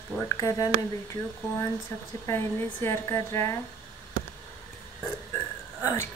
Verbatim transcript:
support कर रहा है मेरे वीडियो, कौन सबसे पहले शेयर कर रहा है और